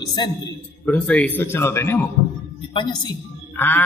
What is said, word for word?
Centric. Pero ese dieciocho no tenemos. España sí. Ah.